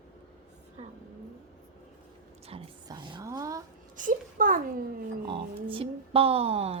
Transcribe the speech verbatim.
삼. 잘했어요. 십 번. 어, 십 번.